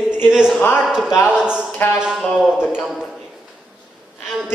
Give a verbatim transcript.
It is hard to balance cash flow of the company. And